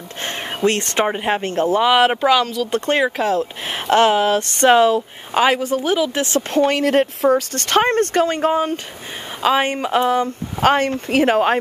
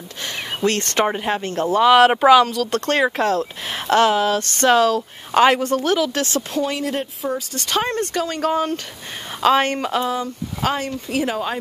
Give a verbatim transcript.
we started having a lot of problems with the clear coat. Uh, so I was a little disappointed at first. As time is going on, I'm, um, I'm, you know, I'm